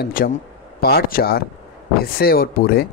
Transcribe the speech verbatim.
पंचम पार्ट चार हिस्से और पूरे